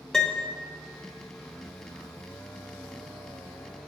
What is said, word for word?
(no speech)